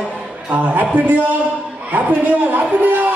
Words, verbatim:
Happy New Year! Happy New Year! Happy New Year!